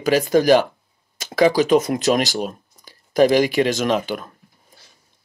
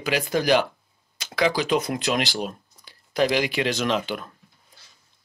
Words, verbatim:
predstavlja kako je to funkcionisalo, taj veliki rezonator.